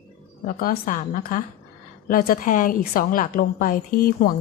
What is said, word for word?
แล้วก็สามนะคะเราจะแทงอีกสองหลักลงไปที่ห่วง